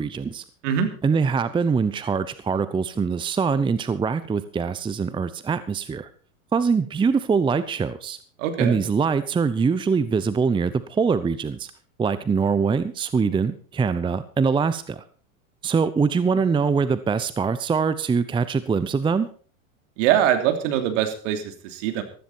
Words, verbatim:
regions. Mm-hmm. And they happen when charged particles from the sun interact with gases in Earth's atmosphere, causing beautiful light shows. Okay. And these lights are usually visible near the polar regions, like Norway, Sweden, Canada, and Alaska. So, would you want to know where the best spots are to catch a glimpse of them? Yeah, I'd love to know the best places to see them.